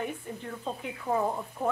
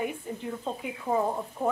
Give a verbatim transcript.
And beautiful Cape Coral, of course.